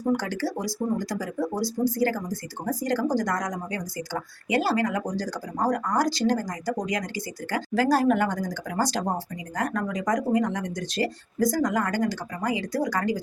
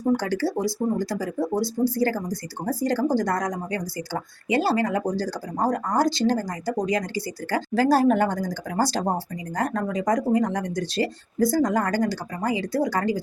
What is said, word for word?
Spoon கடுகு, ஒரு spoon உளுத்தம்பருப்பு, ஒரு ஸ்பூன் சீரகம் வந்து சேர்த்துக்கோங்க. சீரகம் கொஞ்சம் தாராளமாகவே வந்து சேர்த்துக்கலாம். எல்லாமே நல்லா பொரிஞ்சதுக்கு அப்புறமா ஒரு ஆறு சின்ன வெங்காயத்தை பொடியாக நறுக்கி சேர்த்துருக்கேன். வெங்காயம் நல்லா வதங்கினதுக்கு அப்புறமா ஸ்டவ் ஆஃப் பண்ணிடுங்க. நம்மளுடைய பருப்புமே நல்லா வெந்துருச்சு. விசில் நல்லா அடங்கினதுக்கு அப்புறமா எடுத்து ஒரு கரண்டி